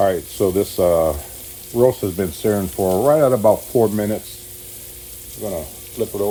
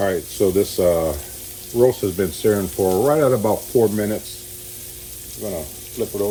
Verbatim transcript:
All right, so this uh, roast has been searing for right at about four minutes. I'm gonna flip it over.